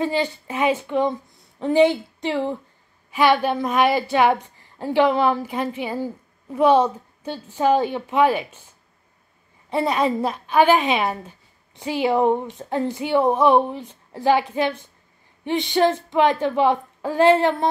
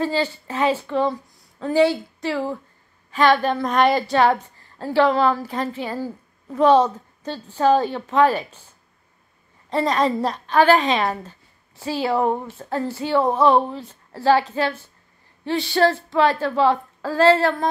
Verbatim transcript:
finish high school, and they do have them hire jobs and go around the country and world to sell your products. And on the other hand, C E Os and C O Os, executives, you should spread the wealth a little more.